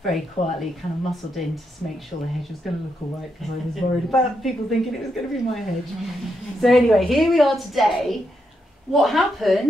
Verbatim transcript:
very quietly kind of muscled in to make sure the hedge was going to look all right, because I was worried about people thinking it was going to be my hedge. So anyway, here we are today. What happened